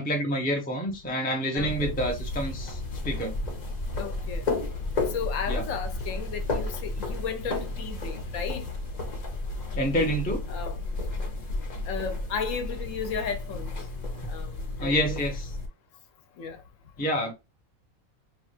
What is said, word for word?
Plugged my earphones and I'm listening with the system's speaker. Okay. So I Yeah. was asking that you say you went on a tea break, right? Entered into? Um, uh, are you able to use your headphones? Um, Uh, yes, yes. yeah. Yeah.